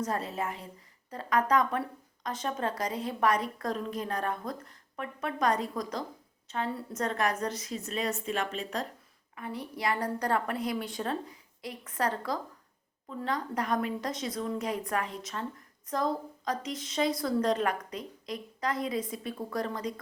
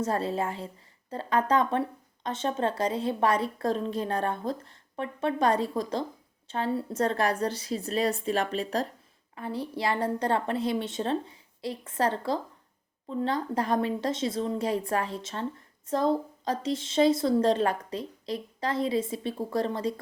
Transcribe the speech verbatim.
झालेले आहेत. तर आता आपण अशा प्रकारे हे बारीक करून घेणार आहोत. पटपट बारीक होतं छान जर गाजर शिजले असतील आपले तर. आणि यानंतर आपण हे मिश्रण एकसारखं पुन्हा दहा मिनटं शिजवून घ्यायचं आहे. छान चव अतिशय सुंदर लागते. एकदा ही रेसिपी कुकरमध्ये